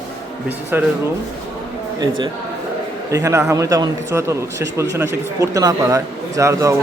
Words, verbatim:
BC স্যারের room এই যে, এখানে আহামরি তেমন কিছু হয়তো শেষ পজিশনে এসে কিছু করতে না পারায় যার যাওয়া